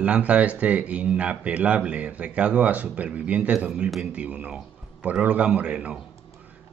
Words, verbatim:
lanza este inapelable recado a Supervivientes dos mil veintiuno, por Olga Moreno.